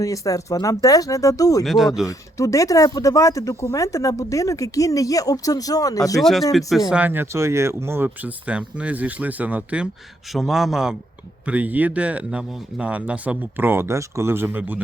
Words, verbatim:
Міністерства нам теж не дадуть, не бо дадуть. Туди треба подавати документи на будинок, який не є обцонжений. А під час підписання цієї умови предстемпної зійшлися на тим, що мама приїде на, на, на самопродаж, коли вже ми будемо